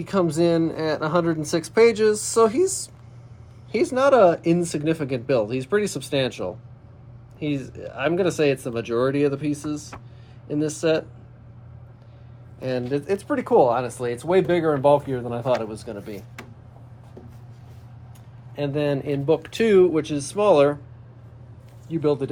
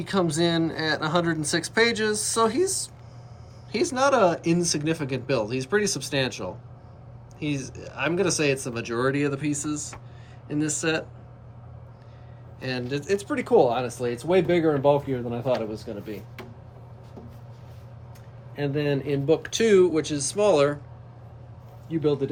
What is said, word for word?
He comes in at one hundred six pages, so he's he's not a insignificant build. He's pretty substantial. He's I'm gonna say it's the majority of the pieces in this set, and it, it's pretty cool. Honestly, it's way bigger and bulkier than I thought it was gonna be. And then in book two, which is smaller, you build the